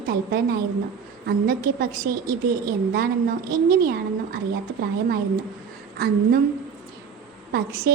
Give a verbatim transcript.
തൽപരനായിരുന്നു. അന്നൊക്കെ പക്ഷേ ഇത് എന്താണെന്നോ എങ്ങനെയാണെന്നോ അറിയാത്ത പ്രായമായിരുന്നു. അന്നും പക്ഷേ